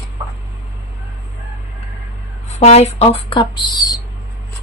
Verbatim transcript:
Five of Cups.